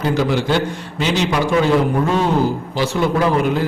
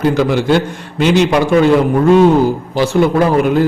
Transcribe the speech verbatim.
அப்படின்ற மாதிரி இருக்குது. மேபி படத்தோடைய முழு வசூலை கூட அவங்க ரிலீஸ்